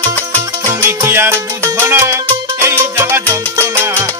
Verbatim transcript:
তুমি কি আর বুঝো না এই জ্বালা যন্ত্রণা।